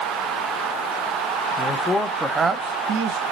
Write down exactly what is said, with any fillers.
Therefore, perhaps he's